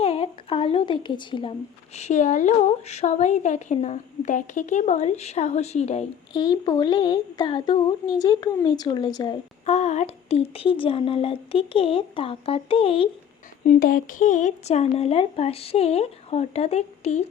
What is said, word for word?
এক আলো দেখেছিলাম। সে আলো সবাই দেখে না, দেখে কেবল সাহসীরাই। এই বলে দাদু নিজের রুমে চলে যায়। আর তিথি জানালার দিকে তাকাতেই দেখে জানালার পাশে হঠাৎ একটি